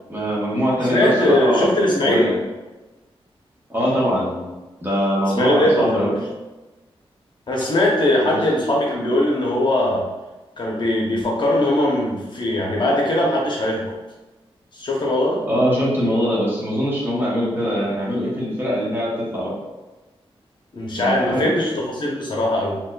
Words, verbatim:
م- مجموعة تانية سمعت بس شفت اه الاسماعيلي. قريبة. اه طبعا، ده الاسماعيلي موضوع جايب صعب أوي. جون. انا سمعت حد من بص، اصحابي كان بيقول ان هو كان بي بيفكروا ان هم في يعني بعد كده محدش هيهبط. شفت الموضوع ده؟ اه شفت الموضوع ده، بس ما اظنش ان هم يعملوا كده. يعني يعملوا ايه في الفرق اللي هي بتطلع بقى؟ مش عارف، ما يعني فهمتش التفاصيل بصراحة قوي.